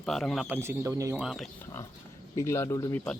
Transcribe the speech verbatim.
Parang napansin daw niya yung akin. Ah, bigla daw lumipad.